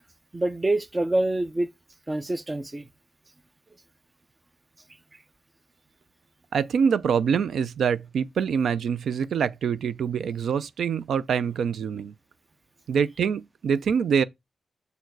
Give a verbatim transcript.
but they struggle with consistency. I think the problem is that people imagine physical activity to be exhausting or time consuming. They think they think their